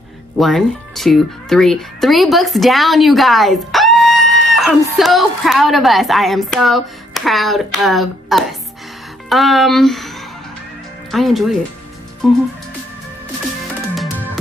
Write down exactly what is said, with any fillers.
One, two, three. Three books down, you guys. Ah! I'm so proud of us. I am so proud of us. Um, I enjoyed it. Mm-hmm.